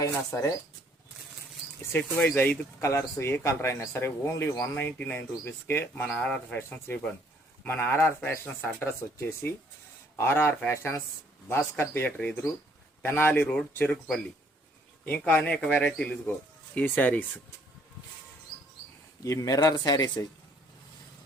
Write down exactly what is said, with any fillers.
అయినా సరే set wise ఐదు కలర్స్ ఏ కలర్ అయినా సరే ఓన్లీ వన్ నైంటీ నైన్ రూపీస్కే మన ఆర్ఆర్ ఫ్యాషన్స్ ఇవ్వండి. మన ఆర్ఆర్ ఫ్యాషన్స్ అడ్రస్ వచ్చేసి ఆర్ఆర్ ఫ్యాషన్స్ భాస్కర్ థియేటర్ ఎదురు, తెనాలి రోడ్, చెరుకుపల్లి. ఇంకా అనేక వెరైటీలు. ఇదిగో ఈ శారీస్, ఈ మిర్రర్ శారీస్